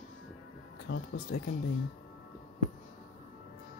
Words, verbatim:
Count was taken being